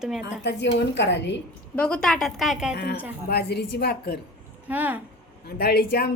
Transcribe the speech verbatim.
तुम्ही आता आता जेवण कराली बघू ताटात काय काय तुमच्या बाजरीची भाकर, हा डाळीची